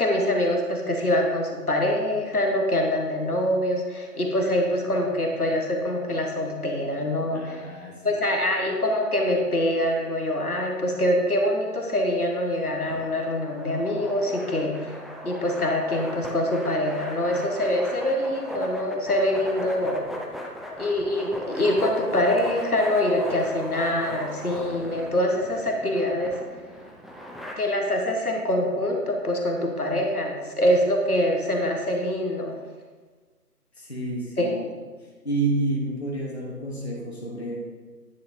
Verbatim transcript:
A mis amigos, pues que si van con su pareja, ¿no? Que andan de novios, y pues ahí pues como que pues yo soy como que la soltera, ¿no? Ah, Pues a- sí. ahí como que me pega, digo yo, ay, pues qué, qué bonito sería, ¿no? Llegar a una reunión de amigos y que, y pues cada quien pues con su pareja, ¿no? Eso se ve, se ve lindo, ¿no? Se ve lindo y, y- ir con tu pareja, ¿no? Ir aquí a cenar, al cine, todas esas actividades que las haces en conjunto, pues con tu pareja, es es lo que se me hace lindo. Sí, Sí. sí. ¿Y y me podrías dar un consejo sobre